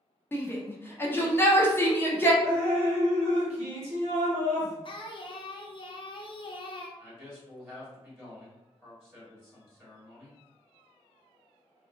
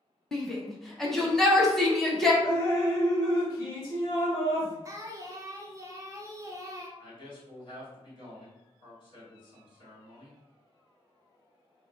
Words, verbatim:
Leaving, and you'll never see me again. Oh, yeah, yeah, yeah. I guess we'll have to be going, Park said with some ceremony.